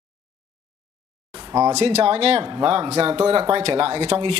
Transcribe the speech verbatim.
À, xin chào anh em. Vâng, tôi đã quay trở lại cái trong